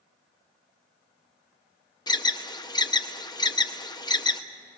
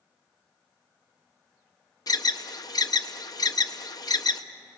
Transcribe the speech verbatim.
(no speech)